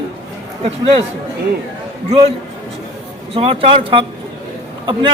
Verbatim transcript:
express जो समाचार छाप अपने